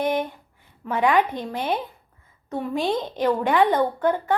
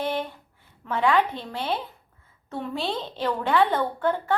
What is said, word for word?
मराठी में तुम्ही एवढ्या लवकर का